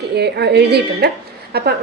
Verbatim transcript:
എഴുതിയിട്ടുണ്ട്. അപ്പം